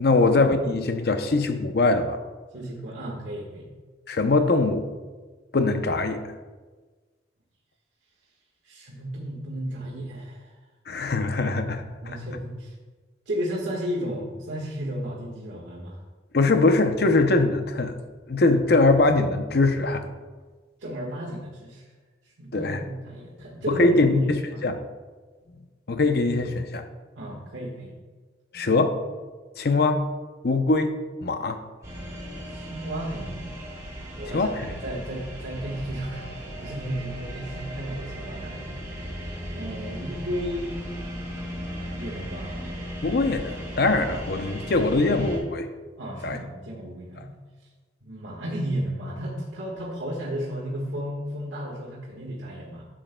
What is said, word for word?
那我再问你一些比较稀奇古怪的吧。机器狗，嗯，可以可以。什么动物不能眨眼？什么动物不能眨眼？这这个是算是一种算是一种脑筋急转弯吗？不是不是，就是正正正正儿八经的知识啊。正儿八经的知识，什么动物不对，能眨眼？它这我个可以给你一些动物有名吗？选项，我可以给你一些选项：啊、可以可以。蛇、青蛙、乌龟、马。青蛙没有，我青蛙肯定。好像在在在电视上不是电视上，在电视上看到过青蛙。呃，乌龟有吗？乌龟也能，当然了，我都见过，都见过乌龟。啊，是是，眨眼。我见过乌龟的。马肯定也能吧？它它它跑起来的时候，那个风风大的时候，它肯定得眨眼吧？